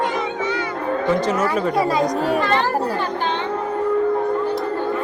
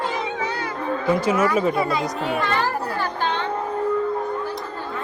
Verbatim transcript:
కొంచెం నోట్లో పెట్టాలి తీసుకుని